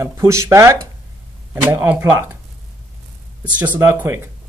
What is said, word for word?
and push back and then unplug. It's just that quick.